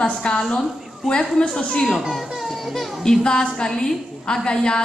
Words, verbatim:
δασκάλων που έχουμε στο Σύλλογο. Οι δάσκαλοι αγκαλιάζουν